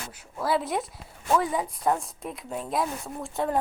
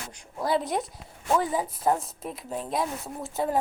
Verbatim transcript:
olabilir. O yüzden Stan Speakerman gelmesi muhtemelen